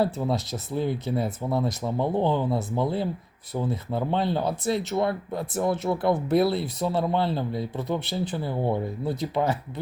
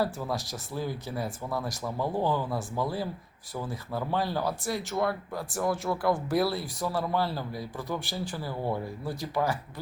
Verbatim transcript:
Вона щасливий кінець, вона знайшла малого, вона з малим, все у них нормально, а цей чувак, а цього чувака вбили і все нормально, бля, і про то взагалі нічого не говорять. Ну, типа,